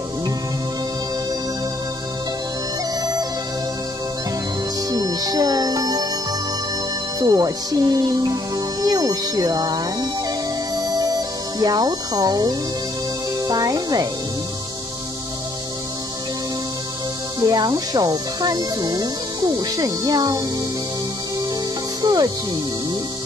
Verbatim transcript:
起身，左轻右旋，摇头摆尾，两手攀足固肾腰，侧举